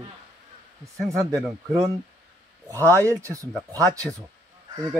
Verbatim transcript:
생산되는 그런 과일 채소입니다. 과채소. 그러니까